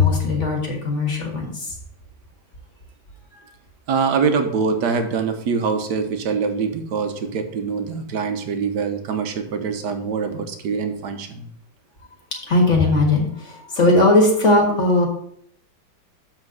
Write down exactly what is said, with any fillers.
mostly larger commercial ones? Uh, a bit of both. I have done a few houses which are lovely because you get to know the clients really well. Commercial projects are more about scale and function. I can imagine. So, with all this talk of